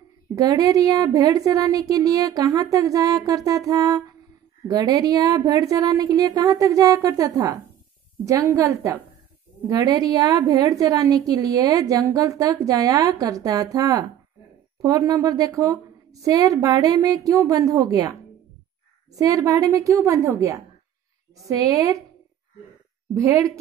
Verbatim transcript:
गडेरिया भेड़ चराने के लिए कहाँ तक जाया करता था? गडेरिया भेड़ चराने के लिए कहाँ तक जाया करता था? जंगल तक। गडेरिया भेड़ चराने के लिए जंगल तक जाया करता था। फोर नंबर देखो, शेर बाड़े में क्यों बंद हो गया? शेर बाड़े में क्यों बंद हो गया? शेर भेड़